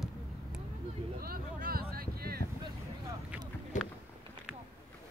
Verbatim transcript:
With your left.